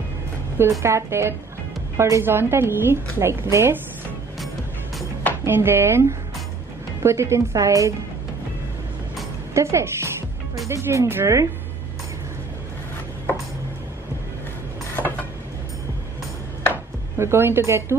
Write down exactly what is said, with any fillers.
we'll cut it horizontally like this, and then put it inside the fish. For the ginger, we're going to get two